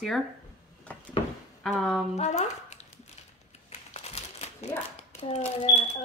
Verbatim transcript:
here. Um, Mama? So yeah. So, uh,